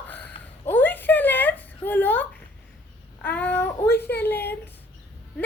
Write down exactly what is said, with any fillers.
ওই চ্যালেঞ্জ হলো ওই চ্যালেঞ্জ